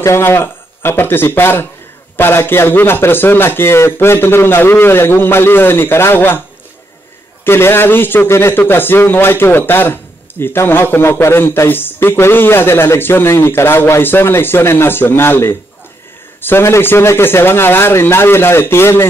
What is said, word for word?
que van a, a participar para que algunas personas que pueden tener una duda de algún mal líder de Nicaragua, que le ha dicho que en esta ocasión no hay que votar, y estamos a como a cuarenta y pico días de las elecciones en Nicaragua, y son elecciones nacionales, son elecciones que se van a dar y nadie las detiene.